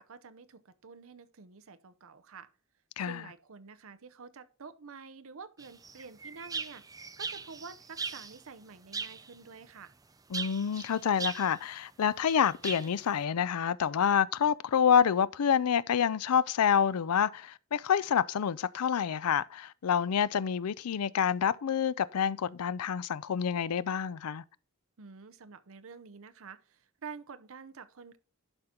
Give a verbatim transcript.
ก็จะไม่ถูกกระตุ้นให้นึกถึงนิสัยเก่าๆค่ะค่ซึ่งหลายะคนนะคะที่เขาจัดโต๊ะใหม่หรือว่าเปลี่ยนเปลี่ยนที่นั่งเนี่ยก็จะพบว่ารักษานิสัยใหม่ได้ง่ายขึ้นด้วยค่ะ อืมเข้าใจแล้วค่ะแล้วถ้าอยากเปลี่ยนนิสัยอะนะคะแต่ว่าครอบครัวหรือว่าเพื่อนเนี่ยก็ยังชอบแซวหรือว่าไม่ค่อยสนับสนุนสักเท่าไหร่อะค่ะเราเนี่ยจะมีวิธีในการรับมือกับแรงกดดันทางสังคมยังไงได้บ้างคะอืมสำหรับในเรื่องนี้นะคะแรงกดดันจากคน